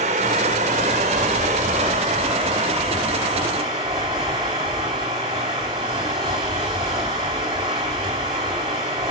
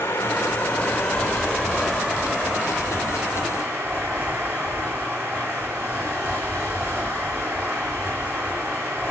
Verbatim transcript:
(no speech)